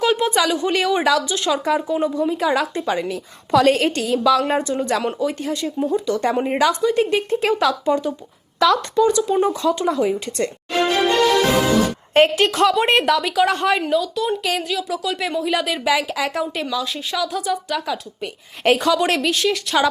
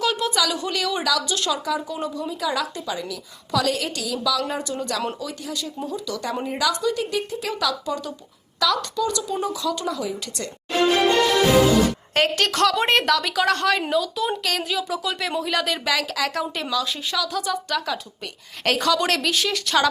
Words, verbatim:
প্রকল্প চালু হলেও রাজ্য সরকার কোনো ভূমিকা রাখতে পারেনি। ফলে এটি বাংলার জন্য যেমন ঐতিহাসিক মুহূর্ত, তেমনি রাজনৈতিক দিক থেকেও তাৎপর্য তাৎপর্যপূর্ণ ঘটনা হয়ে উঠেছে। একটি খবরে দাবি করা হয়, নতুন কেন্দ্রীয় প্রকল্পে মহিলাদের ব্যাংক অ্যাকাউন্টে মাসে সাত হাজার টাকা ঢুকবে। এই খবরে বিশেষ ছাড়া